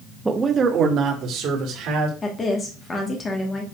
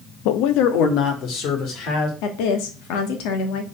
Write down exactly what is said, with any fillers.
But whether or not the service has... At this, Phronsie turned and wiped